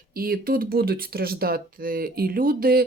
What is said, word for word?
І тут будуть страждати і люди,